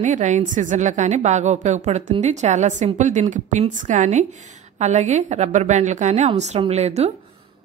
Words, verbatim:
Rain సీజన్లో కానీ బాగా ఉపయోగపడుతుంది. చాలా సింపుల్. దీనికి పిన్స్ కానీ అలాగే రబ్బర్ బ్యాండ్లు కానీ అవసరం లేదు.